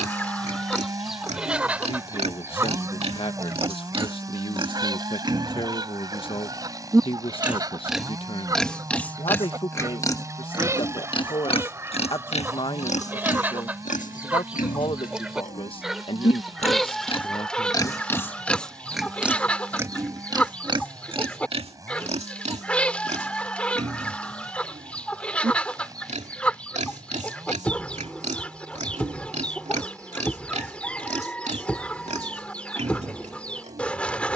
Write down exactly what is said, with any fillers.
detail of senseless tackle was falsely used to effect a terrible result, he was helpless as he turned. L'Abbé Fouquet perceived that the poet's absent-minded, as we say, was about to follow the disgrace, and he interposed.